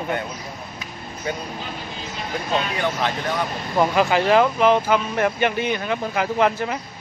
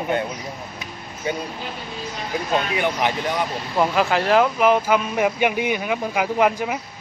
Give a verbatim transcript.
เป็นเป็นของที่เราขายอยู่แล้วครับผมของขายแล้วเราทำแบบอย่างดีนะครับเหมือนขายทุกวันใช่ไหม